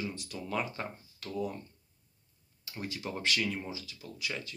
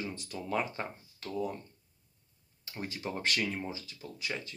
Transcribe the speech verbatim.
четырнадцатого марта, то вы типа вообще не можете получать их.